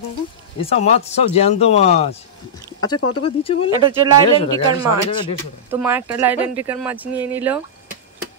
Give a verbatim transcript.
এসব মাছ সব জ্যান্ত মাছ। আচ্ছা কত করে দিচ্ছ বলে? এটা হচ্ছে লাইলেন্টিকার মাছ। তো মা একটা লাইলেন্টিকার মাছ নিয়ে নিল।